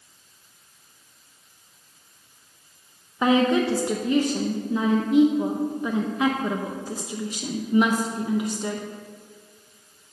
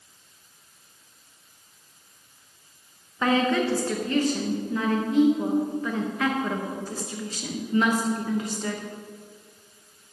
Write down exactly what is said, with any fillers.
By a good distribution, not an equal, but an equitable distribution must be understood.